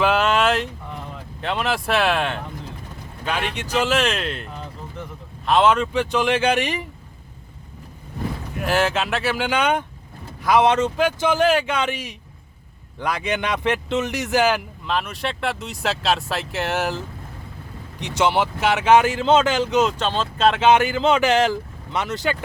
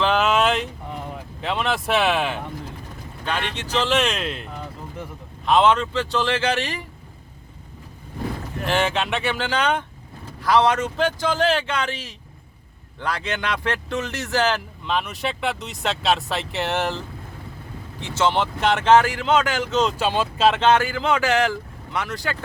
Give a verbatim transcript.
ভাই কেমন আছেন? গাড়ি কি চলে? হাওয়ার উপরে চলে গাড়ি? গানটা কেমনে না? হাওয়ার উপরে চলে গাড়ি, লাগে না পেট্রোল ডিজেল, মানুষ একটা দুই চাকার সাইকেল। কি চমৎকার গাড়ির মডেল গো, চমৎকার গাড়ির মডেল, মানুষ একটা